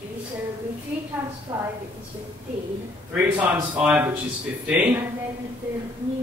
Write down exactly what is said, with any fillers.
So it will be three times five, which is fifteen. three times five, which is fifteen. And then the new